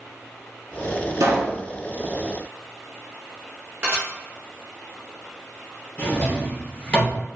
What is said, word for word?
(no speech)